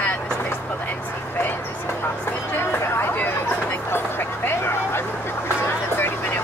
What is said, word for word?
And there's a place called the N C Fit. It's a CrossFit gym, but I do something called Quick Fit. So it's a thirty minute